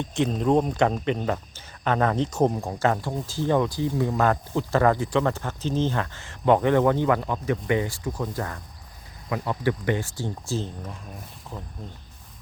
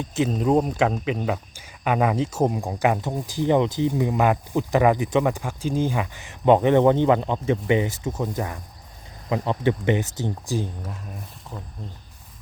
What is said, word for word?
กินร่วมกันเป็นแบบอาณานิคมของการท่องเที่ยวที่เมืองมาอุตรดิตถ์ก็มาพักที่นี่ค่ะบอกได้เลยว่านี่ one of the best ทุกคนจ้า one of the best จริงๆนะฮะทุกคนนี่